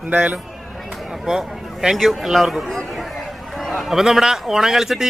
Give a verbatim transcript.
എന്തായാലും അപ്പോൾ thank you എല്ലാവർക്കും. അപ്പം നമ്മുടെ ഓണം കളിച്ച ടീം